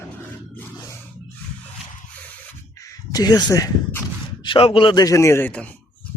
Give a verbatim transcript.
ঠিক আছে, সবগুলো দেশে নিয়ে যাইতাম।